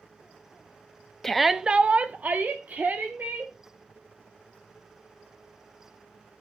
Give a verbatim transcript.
Ten dollars? Are you kidding me?